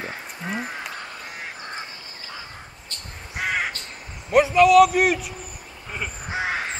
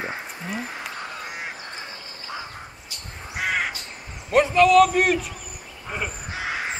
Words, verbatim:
Można łowić!